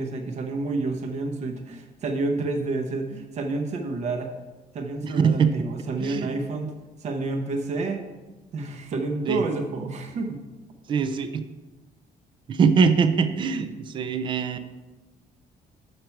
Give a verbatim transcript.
que salió muy yo, salió en Switch, salió en tres D S, salió en celular, salió en celular antiguo, salió en iPhone, salió en P C, salió en todo ese juego. Sí, sí. Sí. Eh,